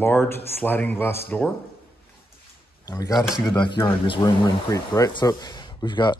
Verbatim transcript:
large sliding glass door. And we got to see the backyard because we're in Ring Creek, right? So we've got